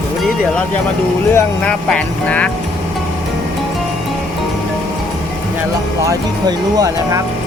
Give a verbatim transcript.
วันนี้เดี๋ยวเราจะมาดูเรื่องหน้าแป้นนะเนี่ยรอยที่เคยรั่วนะครับ